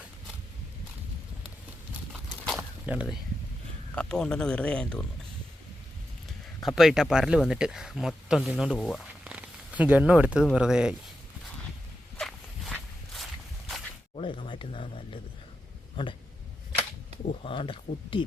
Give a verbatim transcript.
കണ്ടതേ കപ്പ കൊണ്ടുവന്ന് വെറുതെ ആയെന്ന് തോന്നുന്നു. കപ്പ ഇട്ട പരൽ വന്നിട്ട് മൊത്തം തിന്നുകൊണ്ട് പോവുക. ഗണ്ണും എടുത്തതും വെറുതെ ആയി. ഓളയൊക്കെ മാറ്റുന്നതാണ് നല്ലത്. ആണ്ടേ ഓ ആണ്ട കുത്തി